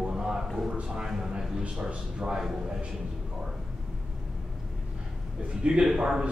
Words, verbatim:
Or not, over time, when that glue starts to dry, it will etch into the card. If you do get a card